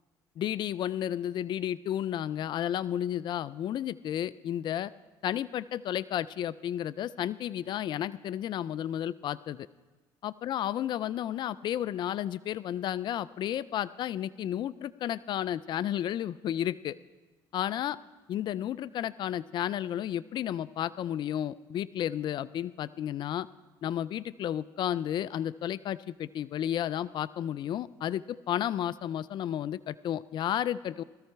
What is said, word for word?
DD ஒன்று இருந்தது, DD டூன்னாங்க. அதெல்லாம் முடிஞ்சுதா? முடிஞ்சுட்டு இந்த தனிப்பட்ட தொலைக்காட்சி அப்படிங்கிறத சன் டிவி தான் எனக்கு தெரிஞ்சு நான் முதல் முதல் பார்த்தது. அப்புறம் அவங்க வந்தவுனே அப்படியே ஒரு நாலு, அஞ்சு பேர் வந்தாங்க. அப்படியே பார்த்தா இன்னைக்கு நூற்றுக்கணக்கான சேனல்கள் இப்ப இருக்கு. ஆனா, இந்த நூற்றுக்கணக்கான சேனல்களும் எப்படி நம்ம பார்க்க முடியும் வீட்ல இருந்து அப்படின்னு பார்த்தீங்கன்னா, நம்ம வீட்டுக்குள்ள உட்காந்து அந்த தொலைக்காட்சி பெட்டி வழியா தான் பார்க்க முடியும். அதுக்கு பணம் மாசம் மாசம் நம்ம வந்து கட்டுவோம். யாரு கட்டுவோம்?